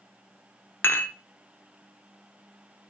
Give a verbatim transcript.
(no speech)